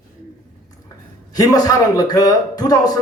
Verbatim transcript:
Hima sarang leke two thousand